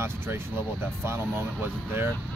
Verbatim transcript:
concentration level at that final moment wasn't there.